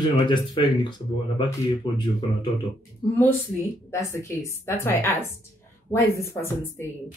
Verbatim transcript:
You're justifying kwa sababu anabaki hapo juu kuna watoto. Mostly that's the case. That's why I asked, why is this person staying?